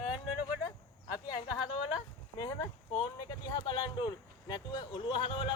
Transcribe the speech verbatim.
වෙනකොට අපි ඇඟ හරවලා මෙහෙම ෆෝන් එක දිහා බලන්න ඕනේ. නැතුව ඔළුව හරවලා